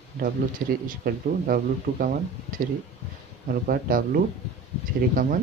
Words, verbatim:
W three equal to W two का मान three और बाद डब्ल्यू थ्री का मान